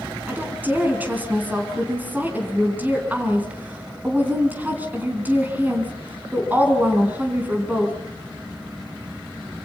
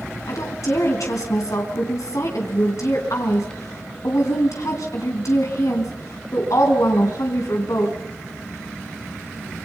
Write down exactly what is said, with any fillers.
I don't dare to trust myself within sight of your dear eyes, or within touch of your dear hands, though all the while I'm hungry for both.